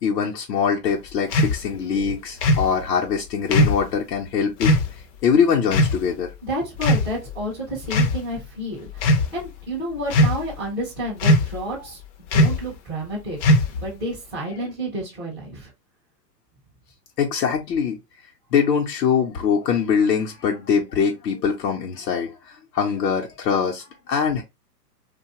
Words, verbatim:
Even small tips like fixing leaks or harvesting rainwater can help if everyone joins together. That's what, that's also the same thing I feel. And you know what? Now I understand that droughts don't look dramatic, but they silently destroy life. Exactly. They don't show broken buildings, but they break people from inside. Hunger, thirst, and